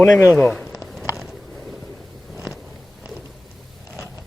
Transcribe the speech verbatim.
보내면서